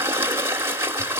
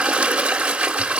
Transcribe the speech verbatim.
(no speech)